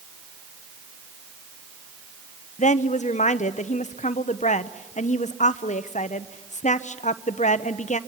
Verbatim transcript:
Then he was reminded that he must crumble the bread, and he was awfully excited, snatched up the bread and began